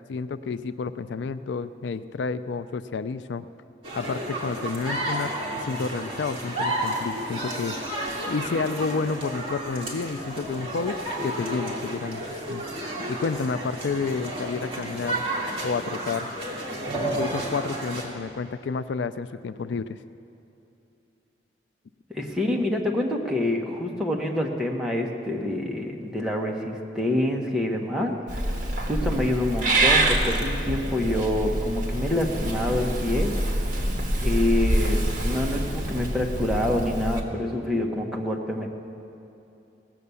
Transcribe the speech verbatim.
Siento que disipo los pensamientos, me distraigo, socializo. Aparte, cuando termino de entrenar, siento realizado, siento que cumplí, siento que hice algo bueno por mi cuerpo en el día y siento que es un hobby que te llena, te llena mucho. Y cuéntame, aparte de salir a caminar o a trotar, esos cuatro kilómetros que me cuentas, ¿qué más suele hacer en sus tiempos libres? Eh, Sí, mira, te cuento que justo volviendo al tema este de, de la resistencia y demás, justo me ayuda un montón porque hace un tiempo yo como que me he lastimado el pie. eh, no, no es como que me he fracturado ni nada, pero he sufrido como que un golpe